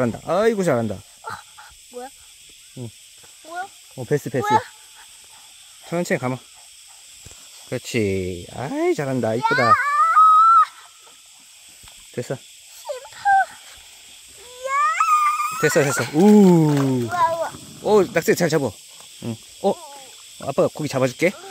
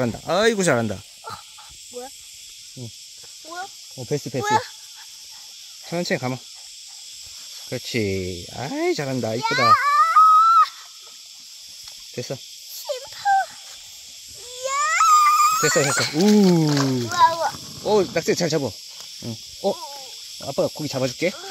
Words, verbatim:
잘한다. 아이고 잘한다. 뭐야? 응. 뭐야? 어 패스 패스. 뭐야? 천천히 가마. 그렇지. 아이 잘한다. 이쁘다. 야! 됐어. 됐어 됐어. 우. 오 낙지 잘 잡아. 응. 어 아빠가 고기 잡아줄게.